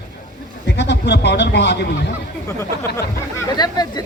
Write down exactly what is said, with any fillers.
देखा था पूरा पाउडर बहा के भैया।